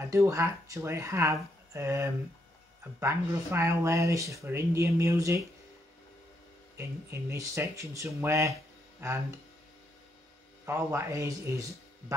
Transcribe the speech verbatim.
I do actually have um, a Bhangra file there. This is for Indian music in, in this section somewhere, and all that is is